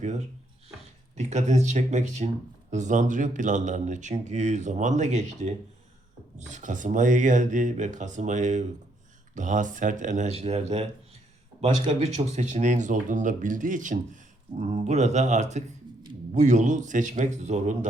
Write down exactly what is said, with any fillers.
yapıyor. Dikkatinizi çekmek için hızlandırıyor planlarını. Çünkü zaman da geçti. Kasım ayı geldi ve Kasım ayı daha sert enerjilerde başka birçok seçeneğiniz olduğunu da bildiği için burada artık bu yolu seçmek zorunda.